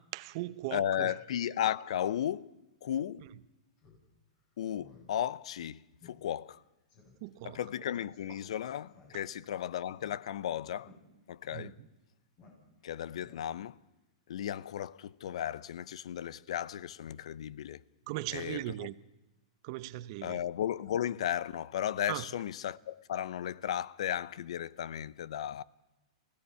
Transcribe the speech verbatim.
Fukuoka. P H U Q U O C, Fukuoka. Fukuoka. È praticamente un'isola che si trova davanti alla Cambogia, ok? Mm. Che è dal Vietnam. Lì è ancora tutto vergine, ci sono delle spiagge che sono incredibili. Come ci arrivi lì? Come ci arrivi? Eh, volo, volo interno, però adesso ah. mi sa che faranno le tratte anche direttamente da...